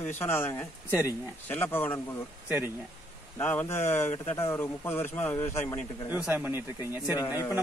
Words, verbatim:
விஸ்வநாதங்க. சரிங்க. செல்லப்பகவுண்டன் புதூர். சரிங்க. நான் வந்து கிட்டத்தட்ட ஒரு முப்பது வருஷமா விவசாயம் பண்ணிட்டு இருக்கேன். விவசாயம் பண்ணிட்டு இருக்கீங்க. சரிங்க. இப்ப